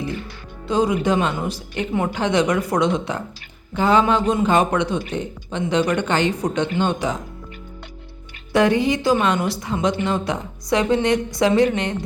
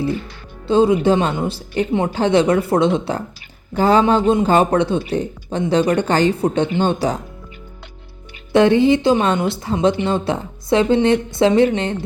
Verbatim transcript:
की तो वृद्ध माणूस एक मोठा दगड फोडत होता. घावामागून घाव पडत होते, पण दगड काही फुटत नव्हता. तरीही तो माणूस थांबत नव्हता. समीरने समीरने